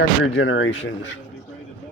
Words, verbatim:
younger generations.